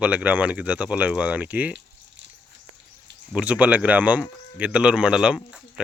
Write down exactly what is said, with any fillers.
బుర్జుపల్లె గ్రామానికి జతపల్ల విభాగానికి బుర్జుపల్లె గ్రామం గిద్దలూరు మండలం